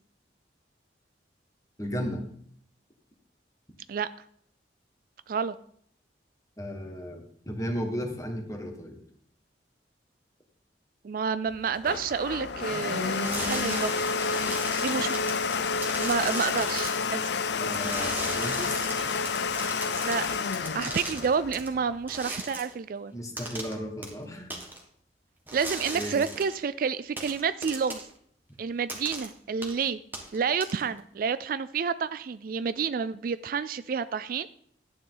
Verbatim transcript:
الجنة. لا، غلط. آه... طب هي موجودة في أنهي قارة طيب؟ ما ما, ما اقدرش اقول لك محل البحر، دي مش ما, ما اقدرش. لا، هحتاج الجواب لانه ما مش راح تعرف الجواب. مستحيل اعرفها. لازم انك تركز في الكل... في كلمات اللغز. المدينة اللي لا يطحن لا يطحن فيها طحين هي مدينة ما بيطحنش فيها طحين.